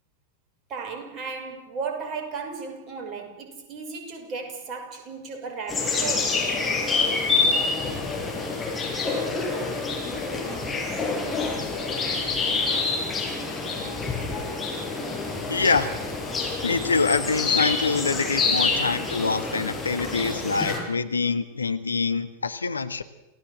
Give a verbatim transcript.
time and what I consume online. It's easy to get sucked into a rabbit hole. Yeah, me too. I've been trying to dedicate more time to long-term activities like reading, painting, as you mentioned.